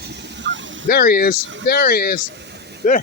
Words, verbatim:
There he is. There he is. There.